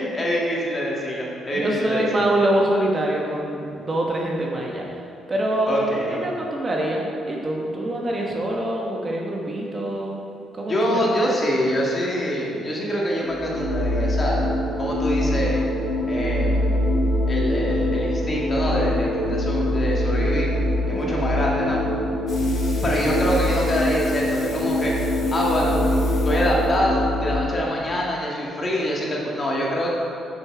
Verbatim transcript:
Es difícil de decirlo. Es Yo soy más un lobo solitario con dos o tres gente más allá. Pero okay. Yo me acostumbraría. ¿Y tú? ¿Tú andarías solo? ¿Buscarías un grupito? ¿Cómo yo, yo sí, yo sí. Yo sí creo que yo me acostumbraría. O sea, como tú dices, eh, el, el, el instinto, ¿no? De, de, de, su, de sobrevivir es mucho más grande, ¿no? Pero yo creo que yo no quedaría exento. Es como que, ah, bueno, estoy adaptado de la noche a la mañana, ya soy frío, ya sé que. No, yo creo